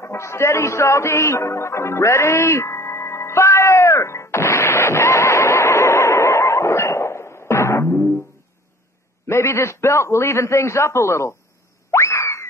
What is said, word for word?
Steady, Salty. Ready? Fire! Maybe this belt will even things up a little.